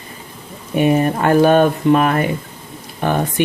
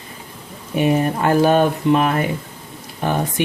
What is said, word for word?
And I love my uh,